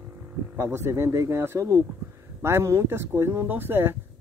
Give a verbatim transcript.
para você vender e ganhar seu lucro. Mas muitas coisas não dão certo.